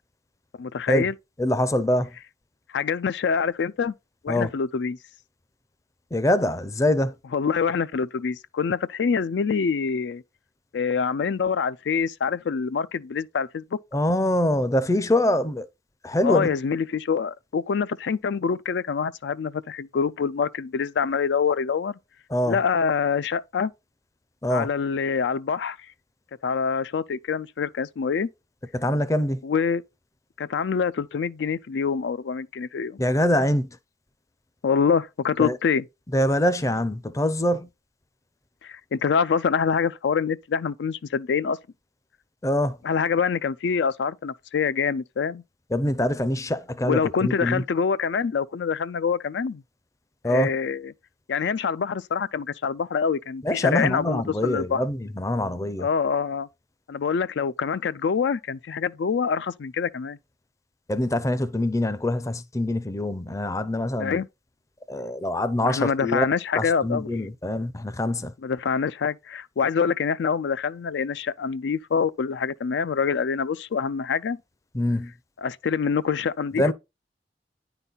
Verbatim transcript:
طب حلو، متخيل؟ ايه اللي حصل بقى؟ حجزنا الشقه عارف امتى؟ واحنا في اه. الاتوبيس. يا جدع ازاي ده؟ والله واحنا في الاتوبيس كنا فاتحين يا زميلي. آه، عمالين ندور على الفيس، عارف الماركت بليس بتاع الفيسبوك؟ اه ده في شقق حلوه اه دي. يا زميلي في شقق، وكنا فاتحين كام جروب كده، كان واحد صاحبنا فاتح الجروب والماركت بليس ده عمال يدور يدور. اه. لقى شقة على اه. ال- على البحر. كانت على شاطئ كده مش فاكر كان اسمه ايه. كانت عامله كام دي؟ وكانت عاملة تلتمية جنيه في اليوم او اربعمية جنيه في اليوم. يا جدع انت. والله وكانت ده اوضتين. ده بلاش يا عم، انت بتهزر. انت تعرف اصلا احلى حاجة في حوار النت ده، احنا ما كناش مصدقين اصلا. اه. احلى حاجة بقى ان كان فيه اسعار تنافسية جامد، فاهم؟ يا ابني انت عارف يعني ايه الشقه كامله ولو كنت تلتمية جنيه؟ دخلت جوه كمان، لو كنا دخلنا جوه كمان. اه. آه، يعني هي مش على البحر الصراحه، كان ما كانتش على البحر قوي، كان في ماشي يا عم، احنا شارعين معانا عقبال ما توصل العربيه يا للبحر. ابني، احنا معانا اه العربيه. اه اه انا بقول لك لو كمان كانت جوه، كان في حاجات جوه ارخص من كده كمان. يا ابني انت عارف يعني ايه تلتمية جنيه؟ يعني كل واحد يدفع ستين جنيه في اليوم، يعني قعدنا مثلا، ايوه. آه، لو قعدنا احنا ما 10 ايام دفعناش ندفع حاجه ستمية يعتبر. جنيه، فاهم؟ احنا خمسه. ما دفعناش حاجه. وعايز اقول لك ان احنا اول ما دخلنا لقينا الشقه نظيفه وكل حاجه تمام. الراجل قال لنا بصوا اهم حاجه امم. استلم منكم الشقه زي نظيفه.